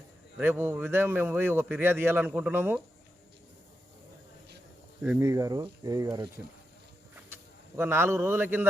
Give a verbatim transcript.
రేపు ఉదయం మేము పోయి ఒక ఫిర్యాదు ఇవ్వాలనుకుంటున్నాము. ఎంఈ గారు ఏఈ గారు వచ్చింది ఒక నాలుగు రోజుల కింద